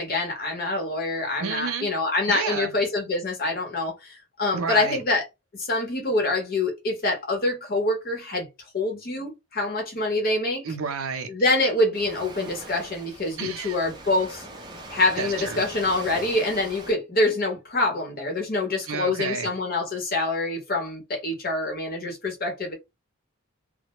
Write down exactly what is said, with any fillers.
again, I'm not a lawyer, I'm not, Mhm. you know, I'm not in your Yeah. place of business, I don't know. Um, but I think Right. that some people would argue if that other coworker had told you how much money they make, Right. then it would be an open discussion because you two are both having That's the true. discussion already, and then you could there's no problem there. There's no disclosing Okay. someone else's salary from the H R or manager's perspective.